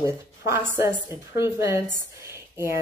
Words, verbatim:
with process improvements and